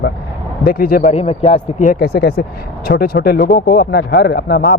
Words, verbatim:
देख लीजिए बरही में क्या स्थिति है, कैसे कैसे छोटे छोटे लोगों को अपना घर, अपना माँ